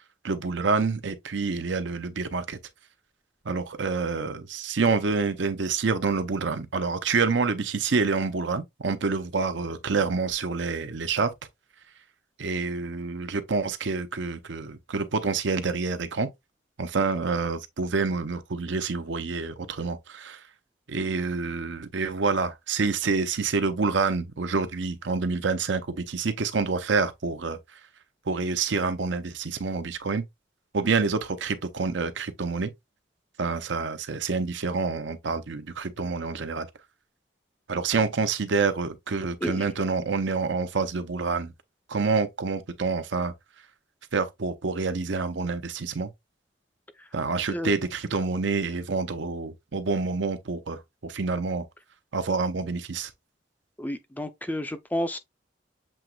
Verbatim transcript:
le bull run et puis il y a le, le bear market. Alors, euh, si on veut investir dans le bull run, alors actuellement le B T C il est en bull run, on peut le voir euh, clairement sur les, les charts et euh, je pense que, que, que, que le potentiel derrière est grand. Enfin, euh, vous pouvez me, me corriger si vous voyez autrement. Et, euh, et voilà, si c'est si c'est le bull run aujourd'hui en deux mille vingt-cinq au B T C, qu'est-ce qu'on doit faire pour, euh, pour réussir un bon investissement en Bitcoin ou bien les autres crypto, euh, crypto-monnaies? Enfin, ça, c'est c'est indifférent, on parle du, du crypto-monnaie en général. Alors, si on considère que, que maintenant on est en, en phase de bull run, comment, comment peut-on enfin faire pour, pour réaliser un bon investissement? Enfin, acheter des crypto-monnaies et vendre au, au bon moment pour, euh, pour finalement avoir un bon bénéfice. Oui, donc euh, je pense